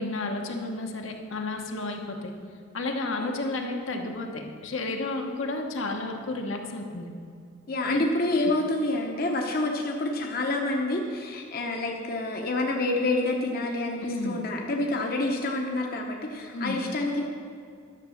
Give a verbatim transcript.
ఉన్న ఆలోచనలున్నా సరే అలా స్లో అయిపోతాయి. అలాగే ఆలోచనలనేవి తగ్గిపోతాయి. శరీరం కూడా చాలా వరకు రిలాక్స్ అవుతుంది. యాహ్! అంటే ఇప్పుడు ఏమవుతుంది అంటే వర్షం వచ్చినప్పుడు చాలామంది ఆహ్, లైక్ ఏమన్నా వేడి వేడిగా తినాలి అనిపిస్తూ హ్మ్. ఉంటది. అంటే మీకు ఆల్రెడీ ఇష్టం అంటున్నారు కాబట్టి, ఆ హ్మ్. ఇష్టానికి